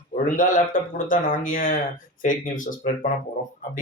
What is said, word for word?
ஒழுங்கா லேப்டாப் கொடுத்தா நாங்க ஏன் ஃபேக் நியூஸை ஸ்ப்ரெட் பண்ண போறோம்? அப்படி